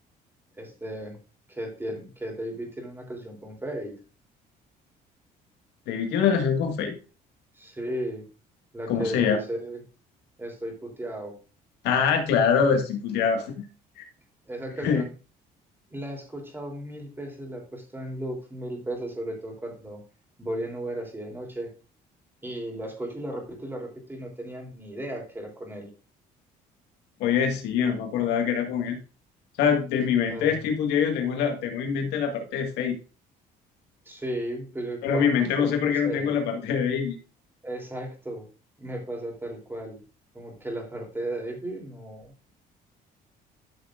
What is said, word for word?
Este, que, tiene, que David tiene una canción con Fate. David tiene una canción con Fate. Sí, la Como que sea. dice estoy puteado. Ah, claro, estoy puteado. Esa canción la he escuchado mil veces, la he puesto en loop mil veces, sobre todo cuando voy en Uber así de noche. Y la escucho y la repito y la repito y no tenía ni idea que era con él. Oye, sí, yo no me acordaba que era con él. O sea, de mi mente de Estoy puteado yo tengo, la, tengo en mente la parte de Fate. Sí, pero... Pero mi mente no sé por qué no tengo la parte de David. Exacto, me pasa tal cual. Como que la parte de David no...